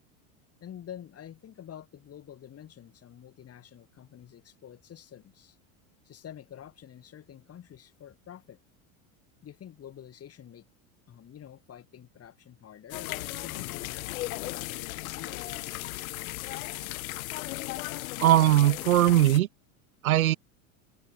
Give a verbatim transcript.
And then I think about the global dimension. Some multinational companies exploit systems, systemic corruption in certain countries for profit. Do you think globalization make um, you know, fighting corruption harder or simply more difficult? Um, for me, I